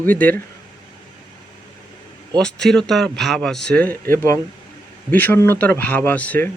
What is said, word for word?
রোগীদের অস্থিরতার ভাব আছে এবং বিষণ্ণতার ভাব আছে।